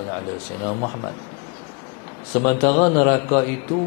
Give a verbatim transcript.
ala sayyidina Muhammad. Sementara neraka itu